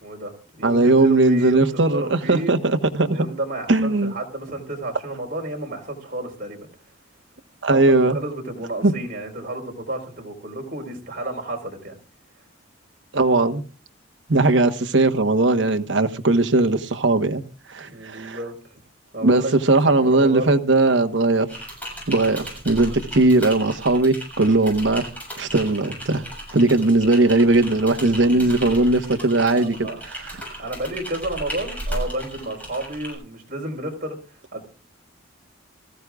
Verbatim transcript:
وده يوم على يوم ننزل فيه ننزل يوم نفطر نفطر. فيه، واليوم ده ما يحصلش لحد مثلا تسعة وعشرين رمضان، يا اما ما يحصلش خالص تقريبا. معظم ايوه. الناس بتبقوا ناقصين يعني، انتوا بتحاولوا تظبطوها عشان تبقوا كلكم، ودي استحالة ما حصلت يعني. طبعا دي حاجة أساسية في رمضان، يعني أنت عارف في كل شلة للصحاب يعني. بالظبط. ما بقول بس لك بصراحة مثلا رمضان اللي فات رمضان. ده اتغير اتغير نزلت كتير أوي مع أصحابي كلهم بقى، فطرنا وبتاع. فدي كانت بالنسبة لي غريبة جدا، لو احنا ازاي ننزل في رمضان نفطر كده عادي كده. اه انا بقالي كذا رمضان اه بنزل مع اصحابي، ومش لازم بنفطر.